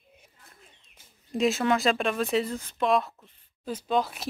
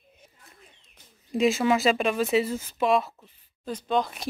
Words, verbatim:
Deixa eu mostrar pra vocês os porcos. Os porquinhos.